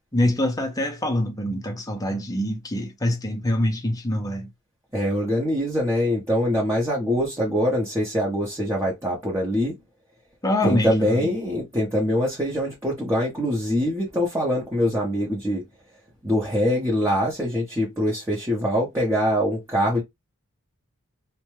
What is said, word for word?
Minha esposa tá até falando pra mim, tá com saudade de ir, porque faz tempo realmente que a gente não vai. É, organiza, né? Então, ainda mais agosto agora, não sei se é agosto você já vai estar por ali. Tem Provavelmente, provavelmente. também, tem também umas regiões de Portugal, inclusive estou falando com meus amigos de, do reggae lá, se a gente ir para esse festival, pegar um carro